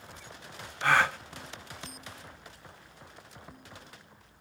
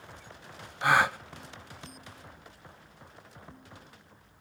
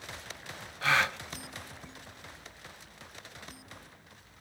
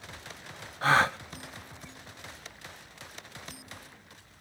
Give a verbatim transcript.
(no speech)